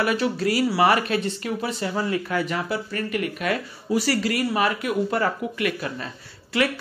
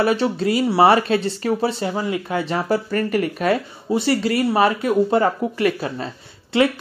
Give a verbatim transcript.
वाला जो Green Marc है जिसके ऊपर सेवन लिखा है, जहां पर प्रिंट लिखा है, उसी ग्रीन मार्क के ऊपर आपको क्लिक करना है। क्लिक